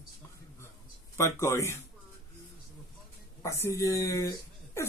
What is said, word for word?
para el COVID. Así que